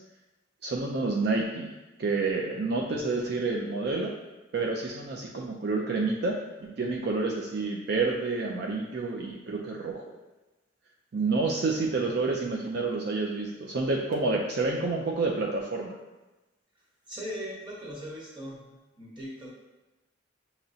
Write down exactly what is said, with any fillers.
Son unos Nike que no te sé decir el modelo, pero sí son así como color cremita y tienen colores así verde, amarillo y creo que rojo. No sé si te los logres imaginar o los hayas visto. Son de como de, se ven como un poco de plataforma. Sí, creo que los he visto en TikTok.